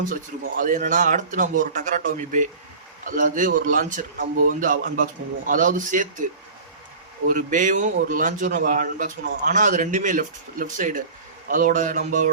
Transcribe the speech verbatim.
வச்சுருக்கோம். அது என்னென்னா, அடுத்து நம்ம ஒரு டக்கராட்டோமி பே, அதாவது ஒரு லான்ச்சர் நம்ம வந்து அன்பாக்ஸ் பண்ணுவோம். அதாவது சேர்த்து ஒரு பேவும் ஒரு லான்ச்சரும் நம்ம அன்பாக்ஸ் பண்ணுவோம். ஆனால் அது ரெண்டுமே லெஃப்ட் லெஃப்ட் சைடு. அதோட நம்ம